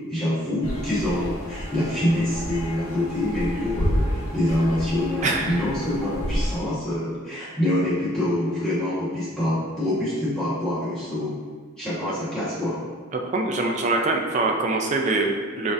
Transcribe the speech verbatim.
J'avoue qu'ils ont la finesse et la beauté, mais pour euh, les arts martiaux, non seulement la puissance, euh, mais on est plutôt vraiment robuste par, robuste par rapport à eux. So, chacun a sa classe, quoi. Par contre, j'aimerais j'aimerais quand même enfin, commencer les- le